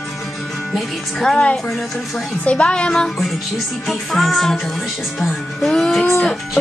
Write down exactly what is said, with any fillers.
Maybe it's cooking right. over an open flame. Say bye, Emma. Or the juicy beef flakes on a delicious bun. Ooh. Fixed up.